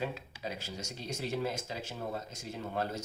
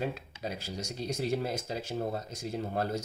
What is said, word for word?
direction, जैसे कि इस रीजन में इस डायरेक्शन में होगा, इस रीजन में मान लो